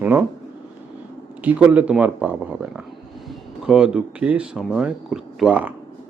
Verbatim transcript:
শুনো, কি করলে তোমার পাপ হবে না? দুঃখে সময় কৃত্বা